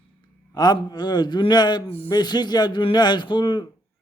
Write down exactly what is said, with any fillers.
आप junior basic या junior high school